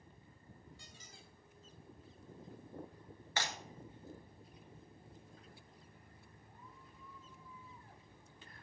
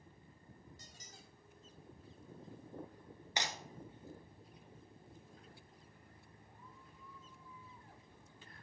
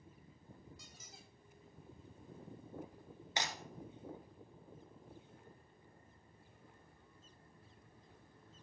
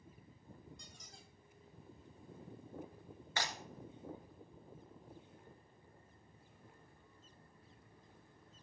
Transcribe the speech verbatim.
(no speech)